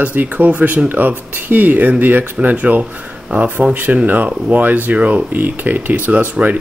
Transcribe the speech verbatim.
as the coefficient of t in the exponential uh, function uh, y zero e k t. So that's right